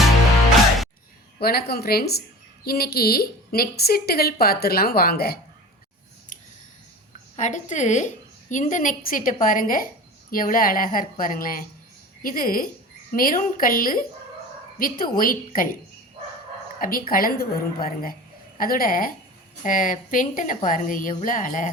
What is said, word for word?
வணக்கம் ஃப்ரெண்ட்ஸ், இன்றைக்கி நெக் செட்டுகள் பார்த்துடலாம் வாங்க. அடுத்து இந்த நெக் செட்டை பாருங்கள், எவ்வளோ அழகாக இருக்கு பாருங்களேன். இது மெரூன் கல் வித் ஒயிட் கல் அப்படியே கலந்து வரும் பாருங்கள். அதோட பென்டனை பாருங்கள், எவ்வளோ அழகாக